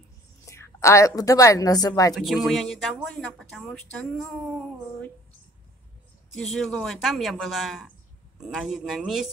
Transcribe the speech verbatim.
А давай называть Почему будем. я недовольна? Потому что, ну, тяжело. Там я была на видном месте.